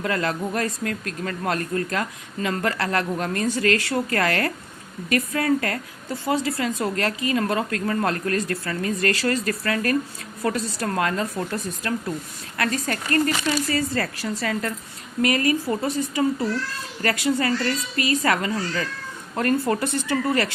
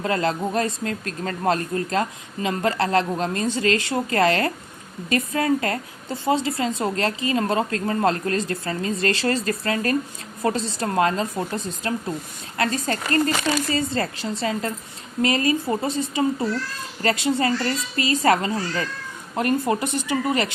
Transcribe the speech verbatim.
Number अलग होगा, इसमें पिगमेंट मॉलिक्यूल का नंबर अलग होगा। मीन्स रेशियो क्या है, डिफरेंट है। तो फर्स्ट डिफरेंस हो गया कि number of pigment molecule is different, means ratio is different in photo system one और photo system to. And the second difference is reaction centre. Mainly in photo system to reaction centre is P seven hundred और इन photo system to reaction